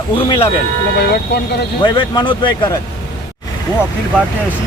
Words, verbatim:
ઉર્મિલાબેન. વહીવટ કોણ કરે છે? વહીવટ મનોજભાઈ કરે છે. હું અખિલ ભારતીય